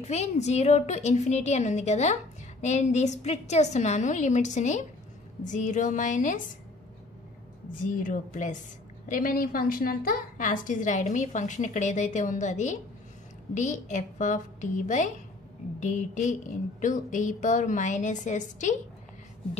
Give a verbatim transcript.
Between zero to infinity అని ఉంది కదా, నేను ఇది స్ప్లిట్ చేస్తున్నాను లిమిట్స్ని. Zero minus zero plus remaining function అంతా యాజ్ ఇట్ ఈజ్ రాయడం. ఈ ఫంక్షన్ ఇక్కడ ఏదైతే ఉందో అది DF of tea by DT into ఈ పవర్ మైనస్ ఎస్టీ